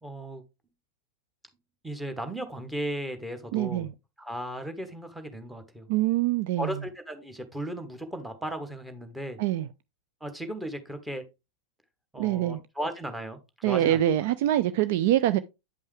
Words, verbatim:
어 이제 남녀 관계에 네네. 대해서도 다르게 생각하게 되는 것 같아요. 음 네. 어렸을 때는 이제 "분류는 무조건 나빠."라고 생각했는데 예. 아 지금도 이제 그렇게 어 네네. 좋아하진 않아요. 좋아하진 네네. 않지만 하지만 이제 그래도 이해가 되